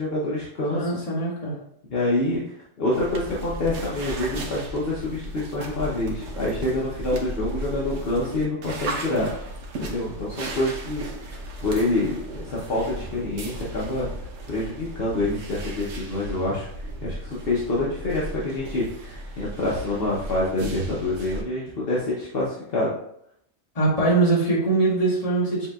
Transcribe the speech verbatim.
jogadores cansam. Cansa, né, cara? E aí, outra coisa que acontece também, às vezes ele faz todas as substituições de uma vez. Aí chega no final do jogo, o jogador cansa e ele não consegue tirar. Entendeu? Então são coisas que, por ele, essa falta de experiência acaba prejudicando ele em certas decisões, eu acho. Eu acho que isso fez toda a diferença para que a gente entrasse numa fase da Libertadores aí, onde a gente pudesse ser desclassificado. Rapaz, mas eu fiquei com medo desse Flamengo ser